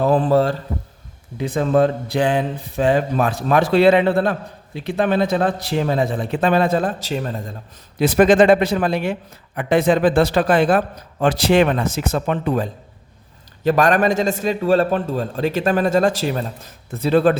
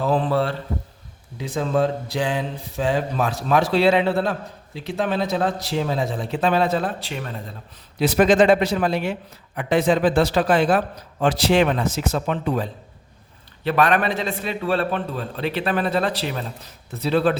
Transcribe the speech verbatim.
नवंबर, दिसंबर, Jain, Feb, मार्च। मार्च को year and होता ना, तो कितना महीना चला, छः महीना चला। कितना महीना चला, छः महीना चला। तो इस पर कितना डेप्रेशन मानेंगे, अट्ठाईस हज़ार रुपये दस टका आएगा और छः महीना सिक्स अपॉन ट्वेल्व। ये बारह महीने चला इसके लिए ट्वेल्व अपॉन ट्वेल्व, और ये कितना महीना चला, छः महीना। तो जीरो का